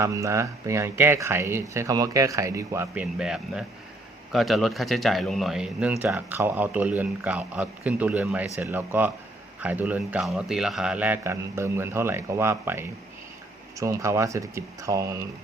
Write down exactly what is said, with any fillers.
ทำนะเป็นงานแก้ไขใช้คำว่าแก้ไขดีกว่าเปลี่ยนแบบนะก็จะลดค่าใช้จ่ายลงหน่อยเนื่องจากเขาเอาตัวเรือนเก่าเอาขึ้นตัวเรือนใหม่เสร็จแล้วก็ขายตัวเรือนเก่าแล้วตีราคาแลกกันเติมเงินเท่าไหร่ก็ว่าไปช่วงภาวะเศรษฐกิจทอง